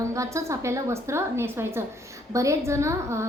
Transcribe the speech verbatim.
रंगाचंच आपल्याला वस्त्र नेसवायचं. बरेच जण